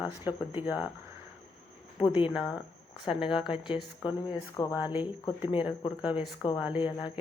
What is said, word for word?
లాస్ట్లో కొద్దిగా పుదీనా సన్నగా కట్ చేసుకొని వేసుకోవాలి, కొత్తిమీర కూడా వేసుకోవాలి. అలాగే